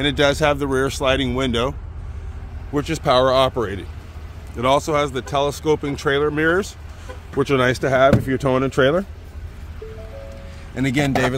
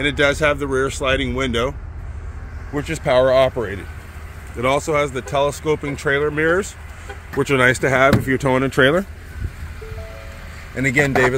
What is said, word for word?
And it does have the rear sliding window, which is power operated. It also has the telescoping trailer mirrors, which are nice to have if you're towing a trailer. And again, David,